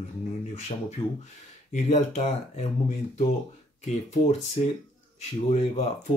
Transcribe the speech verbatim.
non ne usciamo più. In realtà è un momento che forse ci voleva